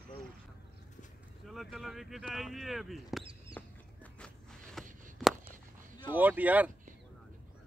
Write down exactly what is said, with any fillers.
चलो चलो विकेट आएगी अभी। शॉट यार।